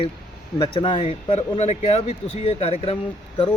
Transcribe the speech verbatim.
ਨੱਚਣਾ ਹੈ, ਪਰ ਉਹਨਾਂ ਨੇ ਕਿਹਾ ਵੀ ਤੁਸੀਂ ਇਹ ਕਾਰਜਕ੍ਰਮ ਕਰੋ